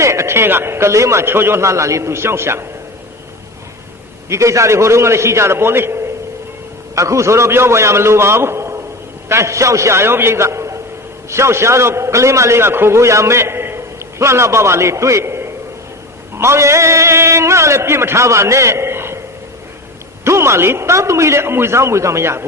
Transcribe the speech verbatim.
အထင်းကကလေးမှချောချောလှလှလေးသူရှောက်ရှာဒီကိစ္စတွေဟိုတုန်းကလည်းရှိကြတယ်ပေါ့လေအခုဆိုတော့ပြောပေါ်ရမလိုပါဘူးတန်းရှောက်ရှာရောပြိဿရှောက်ရှာတော့ကလေးမလေးကခိုကိုရမဲ့လှလှပပလေးတွေ့မောင်ရဲ့ငါလည်းပြစ်မထားပါနဲ့တို့မှလေသားသမီးလည်းအမွေစားမွေကမရဘူး